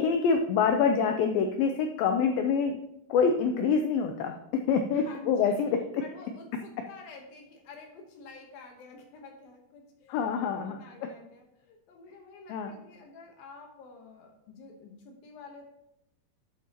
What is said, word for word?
ये कि बार-बार जाके देखने से कमेंट में कोई इंक्रीज़ नहीं होता। वो अच्छा, वैसे ही रहते बट वो हैं। उत्सुकता रहती है कि अरे कुछ लाइक आ गया क्या क्या कुछ हाँ, हाँ, कमेंट आ हाँ। गया क्या? तो मुझे वही लगता है हाँ। कि अगर आप अ, ज छुट्टी वाले